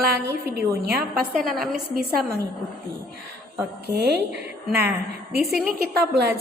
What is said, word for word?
ulangi videonya, pasti anak-anak Miss bisa mengikuti. Oke, nah di sini kita belajar